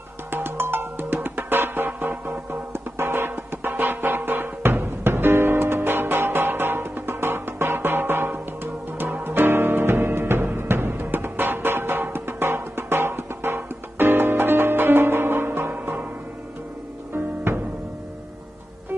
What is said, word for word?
(no speech)